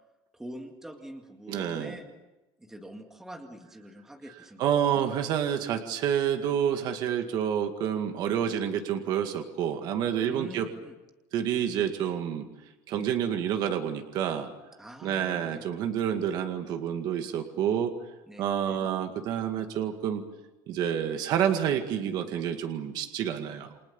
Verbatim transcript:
돈적인 부분에 네. 이제 너무 커 가지고 이직을 좀 하게 되신 건가요? 어 회사 자체도 사실 쪼끔 어려워지는 게 좀 보였었고 아무래도 일본 음. 기업들이 이제 좀 경쟁력을 잃어가다 보니까 아 네 좀 네네네. 흔들흔들하는 부분도 있었고 네. 어 그다음에 쪼끔 이제 사람 사이에 끼기가 굉장히 좀 쉽지가 않아요.